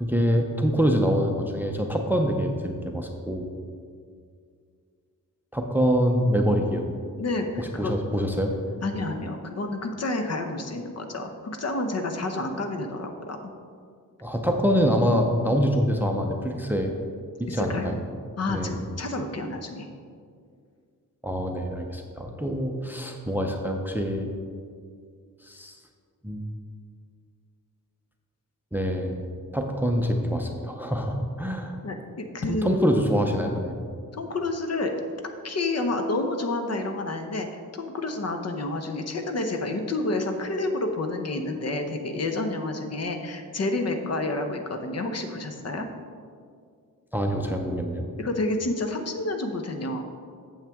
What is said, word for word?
그게 톰 크루즈 나오는 것 중에 전 탑건 되게 재밌게 봤었고, 탑건 매버릭이요. 네. 혹시 그거 보셨, 보셨어요? 아니요, 아니요. 그거는 극장에 가야 볼 수 있는 거죠. 극장은 제가 자주 안 가게 되더라고요. 아, 탑건은 아마 나온 지 좀 돼서 아마 넷플릭스에 있지 있을까요? 않을까요? 아, 네. 자- 찾아볼게요, 나중에. 아, 네, 알겠습니다. 또 뭐가 있을까요? 혹시, 음, 네, 탑건 재밌게 봤습니다. 네, 이- 톰, 톰 그, 크루즈 좋아하시나요? 네. 톰 크루즈를 딱히 막 너무 좋아한다 이런 건 아닌데, 톰 크루즈 나왔던 영화 중에 최근에 제가 유튜브에서 클립으로 보는 게 있는데, 되게 예전 영화 중에 제리 맥과이어라고 있거든요. 혹시 보셨어요? 아니요, 잘 모르겠네요. 이거 되게 진짜 삼십 년 정도 된 영화.